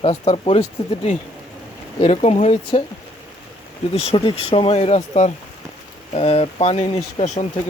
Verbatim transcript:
রাস্তার পরিস্থিতিটি এরকম হয়েছে, যদি সঠিক সময়ে রাস্তার পানি নিষ্কাশন থেকে